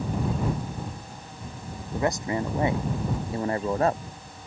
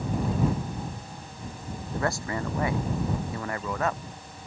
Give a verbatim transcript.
The rest ran away, and when I rode up,